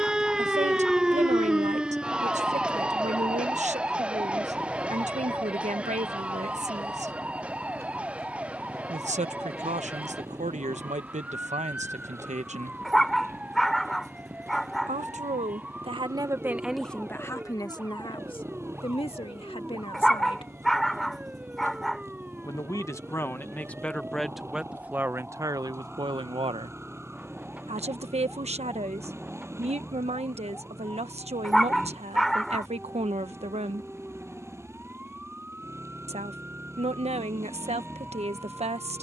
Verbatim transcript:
A faint glimmering light, which flickered when the wind shook the walls, and twinkled again bravely when it ceased. With such precautions, the courtiers might bid defiance to contagion. After all, there had never been anything but happiness in the house. The misery had been outside. When the wheat is grown, it makes better bread to wet the flour entirely with boiling water. Out of the fearful shadows, mute reminders of a lost joy mocked her from every corner of the room. Self, not knowing that self-pity is the first step